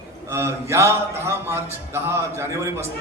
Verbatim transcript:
या दहा मार्च दहा जानेवारी पासून